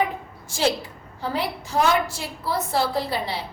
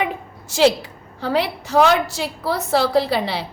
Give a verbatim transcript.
Check, हमें third check को circle करना है।